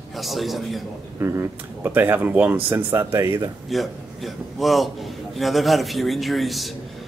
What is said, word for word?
our season again. Mm-hmm. But they haven't won since that day either. Yeah, yeah. Well, you know, they've had a few injuries